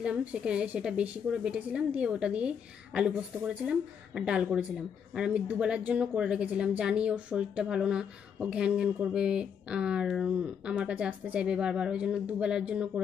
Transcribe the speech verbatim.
সেখানে সেটা বেশি করে বেটেছিলাম, দিয়ে ওটা দিয়েই আলু পোস্ত করেছিলাম আর ডাল করেছিলাম। আর আমি দুবেলার জন্য করে রেখেছিলাম, জানি ওর শরীরটা ভালো না, ও ঘ্যান ঘ্যান করবে আর আমার কাছে আসতে চাইবে বারবার, ওই জন্য দুবেলার জন্য করে